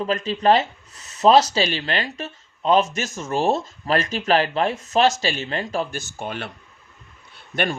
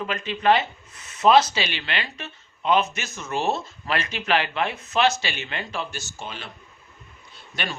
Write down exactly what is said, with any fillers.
to multiply first element of this row multiplied by first element of this column. Then